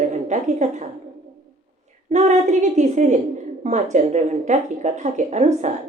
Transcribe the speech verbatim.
घंटा की कथा। नवरात्रि के तीसरे दिन माँ चंद्रघंटा की कथा के अनुसार